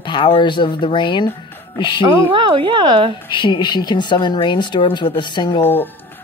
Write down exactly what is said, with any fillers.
powers of the rain. She, oh wow, yeah. She she can summon rainstorms with a single